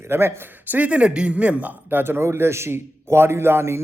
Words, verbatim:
ဒါပေမဲ့စနီးသစ်နဲ့ဒီနှစ်မှာဒါကျွန်တော်တို့လက်ရှိဂွာဒီလာအနေ